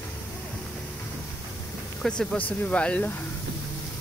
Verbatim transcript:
Questo è il posto più bello.